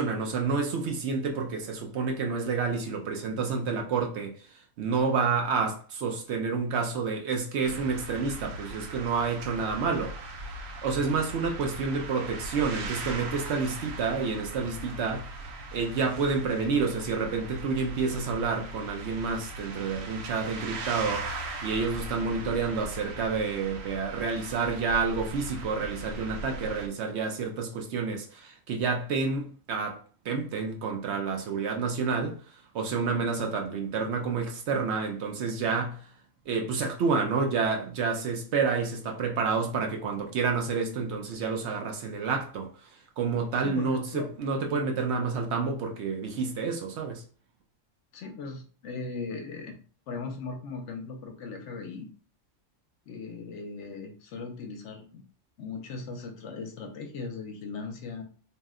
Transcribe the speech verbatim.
O sea, no es suficiente porque se supone que no es legal y si lo presentas ante la corte no va a sostener un caso de es que es un extremista, pues es que no ha hecho nada malo. O sea, es más una cuestión de protección. Entonces te mete esta listita y en esta listita eh, ya pueden prevenir. O sea, si de repente tú ya empiezas a hablar con alguien más dentro de algún chat encriptado y ellos lo están monitoreando acerca de, de realizar ya algo físico, realizar ya un ataque, realizar ya ciertas cuestiones que ya tem, atempten contra la seguridad nacional, o sea, una amenaza tanto interna como externa, entonces ya eh, pues se actúa, ¿no? Ya, ya se espera y se está preparados para que cuando quieran hacer esto, entonces ya los agarras en el acto. Como tal, no, se, no te pueden meter nada más al tambo porque dijiste eso, ¿sabes? Sí, pues eh, podemos tomar como ejemplo, creo que el F B I eh, suele utilizar mucho estas estra- estrategias de vigilancia